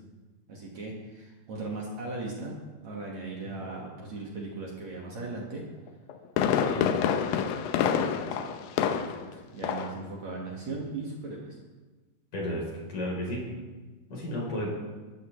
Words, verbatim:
Así que otra más a la lista para añadirle a posibles películas que vea más adelante. Ya más enfocado en acción y superhéroes. Pero es que claro que sí. O si no, puede